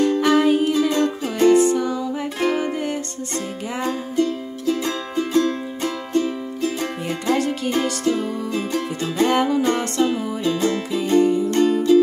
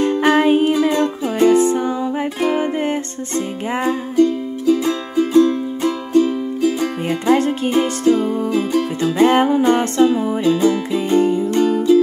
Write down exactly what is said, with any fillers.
aí meu coração vai poder sossegar. Fui atrás do que restou, foi tão belo nosso amor, eu não